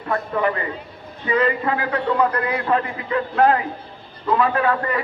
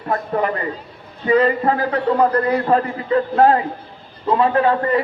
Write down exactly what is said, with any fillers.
থাকতে হবে। সেইখানে তো তোমাদের এই সার্টিফিকেট নাই, তোমাদের আছে